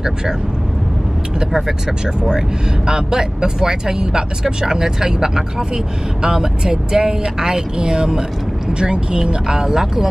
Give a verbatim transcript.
scripture, the perfect scripture for it. Um, but before I tell you about the scripture, I'm going to tell you about my coffee. Um, today I am drinking uh, La Colombe